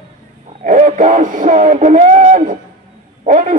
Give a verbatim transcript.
एक एम्बुलेंस